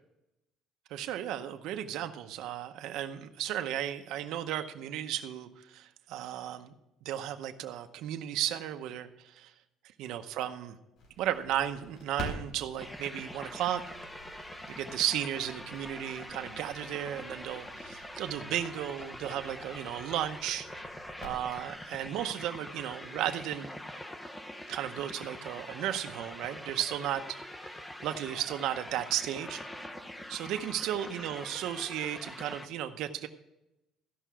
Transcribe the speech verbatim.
For sure, yeah, tho- great examples. Uh, a- and certainly, I I know there are communities who um, they'll have like a community center where they're, you know, from whatever nine nine till like maybe one o'clock. You get the seniors in the community kind of gather there, and then they'll they'll do bingo. They'll have like a, you know, lunch, uh, and most of them are, you know, rather than kind of go to like a, a nursing home, right? They're still not. Luckily, they're still not at that stage, so they can still, you know, associate and kind of, you know, get together